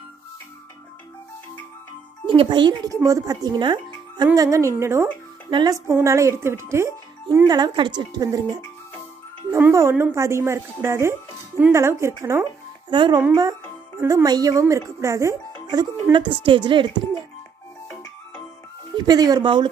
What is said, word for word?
நீங்கள் பயிர் அடிக்கும் போது பார்த்தீங்கன்னா அங்கங்கே நின்றுடும். நல்லா ஸ்பூனால் எடுத்து விட்டுட்டு இந்த அளவுக்கு அடிச்சுட்டு வந்துடுங்க. ரொம்ப ஒன்றும் அதிகமாக இருக்கக்கூடாது, இந்த அளவுக்கு இருக்கணும். அதாவது ரொம்ப வந்து மையவும் இருக்கக்கூடாது. அதுக்கு முன்னத்த ஸ்டேஜில் எடுத்துருங்க. இப்போ இதை ஒரு பவுலுக்கு